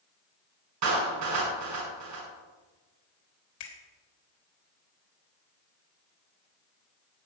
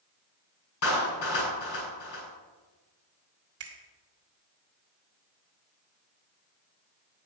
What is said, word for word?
(no speech)